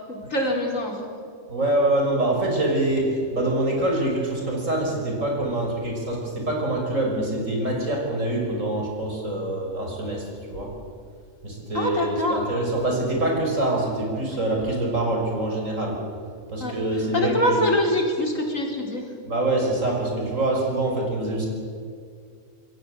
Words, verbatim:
C'est très amusant. Ouais, ouais, ouais, non, bah en fait, j'avais. Bah, dans mon école, j'ai eu quelque chose comme ça, mais c'était pas comme un truc extra, c'était pas comme un club, mais c'était une matière qu'on a eue pendant, je pense, euh, un semestre, tu vois. Mais Ah, c'était c'était d'accord. intéressant. Bah, c'était pas que ça, hein, c'était plus euh, la prise de parole, tu vois, en général. Parce Ouais. que c'est vrai Honnêtement, c'est que. logique vu ce que tu étudies. Bah ouais, c'est ça, parce que tu vois, souvent, en fait, on faisait